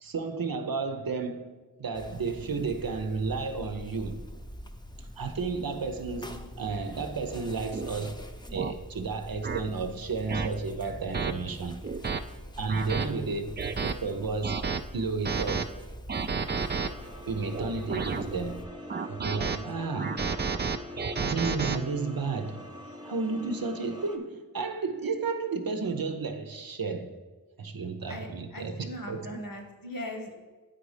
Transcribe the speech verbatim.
something about them that they feel they can rely on you. I think that person's uh, that person likes us eh, to that extent of sharing such a vital information, and at the end of the day, both of us blow it up. We may turn it against them. We'll be like, ah, as if they are this bad. How will you do such a thing? And instantly the person will just be like, shit, I shouldn't have I I committed. shouldn't have done that. Yes,